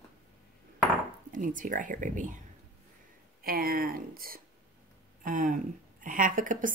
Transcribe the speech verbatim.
It needs to be right here, baby. And um, a half a cup of